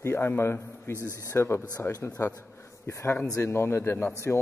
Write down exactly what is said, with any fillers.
die einmal, wie sie sich selber bezeichnet hat, die Fernsehnonne der Nation